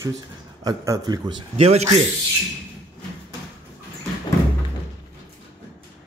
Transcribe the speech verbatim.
Чуть от, отвлекусь. Девочки!